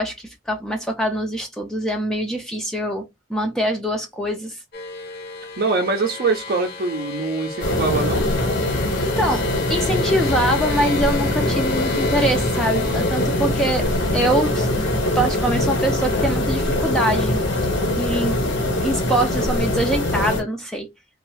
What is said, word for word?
acho que ficar mais focado nos estudos é meio difícil manter as duas coisas. Não, é mais a sua escola que não incentivava, não? Então, incentivava, mas eu nunca tive muito interesse, sabe? Tanto porque eu, particularmente, sou uma pessoa que tem muita dificuldade em, em esportes, eu sou meio desajeitada, não sei.